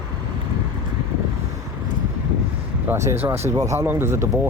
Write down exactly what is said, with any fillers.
So I say, so I said, well, how long does the divorce